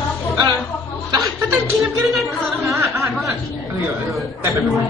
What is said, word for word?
เออแต่แต่กินแล้วกินได้ไงอ่านอ่านว่าเออแต่เป็น